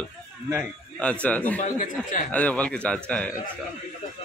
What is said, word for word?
नहीं। अच्छा अच्छा, गोपाल का चाचा है। अच्छा, गोपाल के चाचा है। अच्छा।